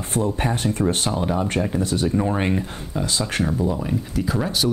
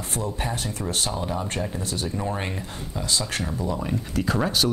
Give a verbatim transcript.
flow passing through a solid object, and this is ignoring uh, suction or blowing. The correct solution